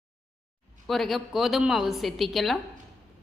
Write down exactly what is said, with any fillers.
ஒரு கப் கோதுமை மாவு சேர்த்திக்கலாம்.